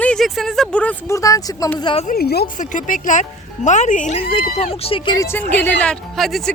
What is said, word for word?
Ne yiyecekseniz de burası, buradan çıkmamız lazım. Yoksa köpekler var ya elinizdeki pamuk şeker için gelirler. Hadi çık.